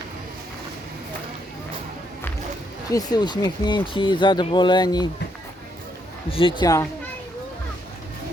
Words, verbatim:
Wszyscy uśmiechnięci, zadowoleni z życia.